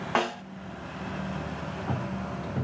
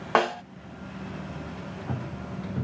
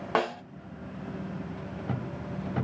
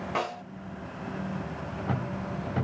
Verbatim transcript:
(no speech)